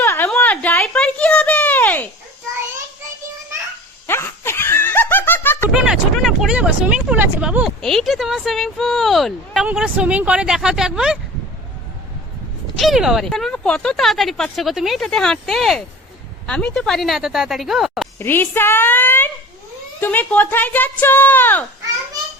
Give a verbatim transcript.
আমার ডাইপার কি হবে? ছোট না ছোট না পড়ে যাবো, সুইমিং পুল আছে বাবু, এইটা তোমার সুইমিং পুল। কেমন করে সুইমিং করে দেখাও তো একবার। এই রে বাবা রে, কত তাড়াতাড়ি পাচ্ছ গো তুমি এইটাতে হাঁটতে, আমি তো পারি না এত তাড়াতাড়ি গো। রিসান তুমি কোথায় যাচ্ছ?